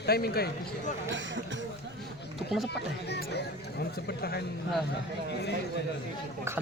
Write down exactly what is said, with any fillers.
Timing काय तो कोणाचा पट्टा आहे? आमचा पट्टा आहे.